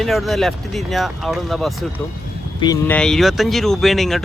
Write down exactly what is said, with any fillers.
പിന്നെ അവിടെ നിന്ന് ലെഫ്റ്റ് തിരിഞ്ഞാൽ അവിടെ നിന്ന് ബസ് കിട്ടും. പിന്നെ ഇരുപത്തഞ്ച് രൂപയാണ് ഇങ്ങോട്ട്